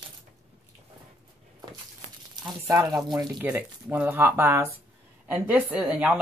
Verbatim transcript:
I decided I wanted to get it, one of the hot buys. And this is, and y'all know